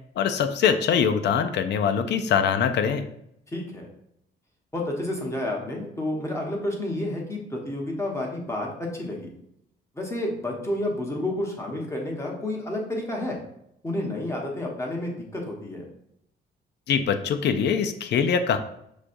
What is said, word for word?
और सबसे अच्छा योगदान करने वालों की सराहना करें। ठीक है। बहुत अच्छे से समझाया आपने। तो मेरा अगला प्रश्न ये है कि प्रतियोगिता वाली बात अच्छी लगी। वैसे बच्चों या बुजुर्गों को शामिल करने का कोई अलग तरीका है? उन्हें नई आदतें अपनाने में दिक्कत होती है। जी, बच्चों के लिए इस खेल या कहा